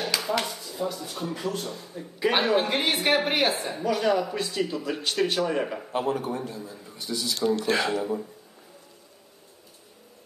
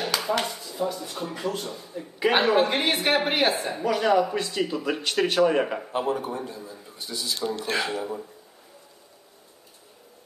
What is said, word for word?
Fast, fast, it's coming closer. Английская пресса. Можно отпустить тут четыре человека. I want to go in there, man, because this is going closer.